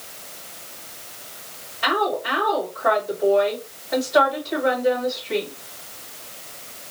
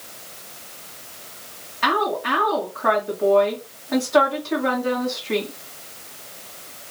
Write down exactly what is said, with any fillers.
"Ow! Ow!" cried the boy, and started to run down the street.